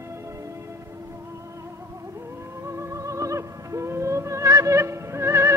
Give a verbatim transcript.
(no speech)